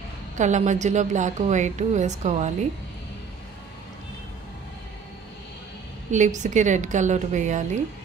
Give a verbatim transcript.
కళ్ళ మధ్యలో black white వేసుకోవాలి. లిప్స్కి రెడ్ కలర్ వేయాలి.